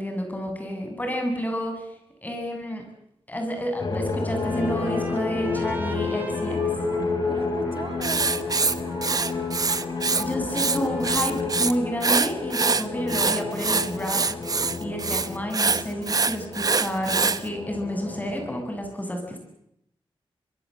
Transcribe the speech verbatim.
Entiendo como que, por ejemplo, em, has- eh, ¿escuchaste ese nuevo disco de Charlie X C X? Yo siento un hype muy grande y después como que yo lo veía por el rap y decía como, ay, no sé si lo quiero escuchar porque eso me sucede como con las cosas que